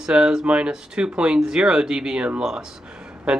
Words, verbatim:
says minus two point zero D B M loss. And